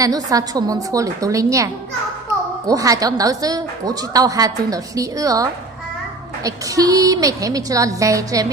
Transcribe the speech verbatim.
nó sao cho món xô lại tôi lên nha cô hà cháu nói chứ cô chỉ tao hà chung được lý ư ấy khi mày thấy mày cho nó lè cho